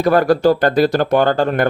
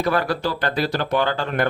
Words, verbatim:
కార్మిక వర్గంతో పెద్ద ఎత్తున పోరాటాలు నిర్వహించారు.